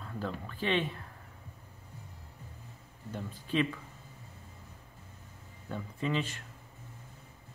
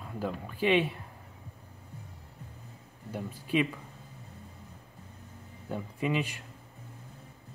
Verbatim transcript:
dăm ok, dăm skip, dăm finish